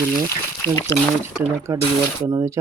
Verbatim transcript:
വെളുത്തുണ്ണ വെച്ചിട്ടുള്ള കടുക് വറുക്കുന്നത്